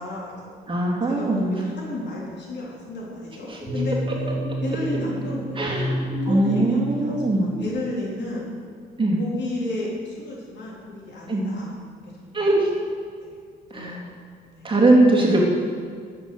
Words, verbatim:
아하. 제가 하는 말도 신경 안 쓴다고 말했죠. 근데 베를린 남동부는 더 예민합니다. 정말 음. 베를린은 네. 독일의 수도지만 독일이 예. 아니다. 이렇게 정말 네. 좀 네. 다른 도시들